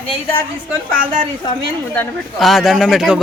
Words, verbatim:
నెయ్యి దారి తీసుకొని పాలదారి స్వామి అని దండం పెట్టుకో దండం పెట్టుకో